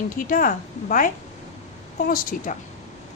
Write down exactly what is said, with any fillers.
Theta by cos theta.